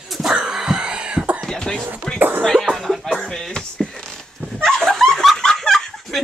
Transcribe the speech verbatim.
Yeah, thanks for putting crayon on my face.